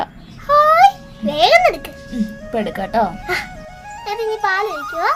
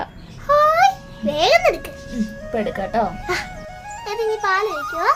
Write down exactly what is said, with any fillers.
വേഗം എടുക്ക്. ഇപ്പൊ എടുക്കാട്ടോ. പാല് ഒഴിക്കുവോ?